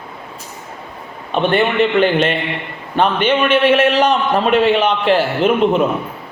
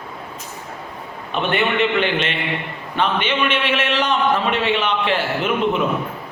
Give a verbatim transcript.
அப்போ தேவனுடைய பிள்ளைகளே, நாம் தேவனுடையவைகளை எல்லாம் நம்முடையவைகளாக்க விரும்புகிறோம்.